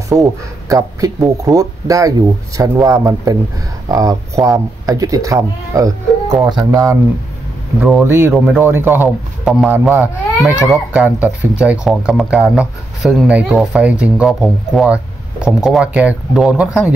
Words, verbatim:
สู้กับพิทบูลครูซได้อยู่ฉันว่ามันเป็นความอายุติธรรมเออก็ทางด้านโรลี่โรเมโรนี่ก็ประมาณว่าไม่เคารพการตัดสินใจของกรรมการเนาะซึ่งในตัวไฟจริงๆก็ผมว่าผมก็ว่าแกโดนค่อนข้าง